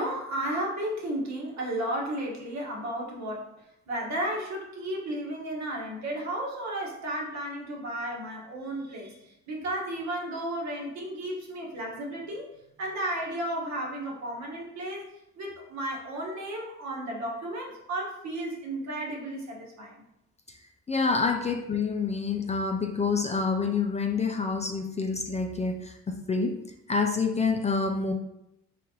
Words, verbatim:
I have been thinking a lot lately about what whether I should keep living in a rented house or I start planning to buy my own place. Because even though renting gives me flexibility and the idea of having a permanent place with my own name on the documents all feels incredibly satisfying. Yeah, I get what you mean. Uh, because uh, when you rent a house, it feels like a, a free, as you can uh, move.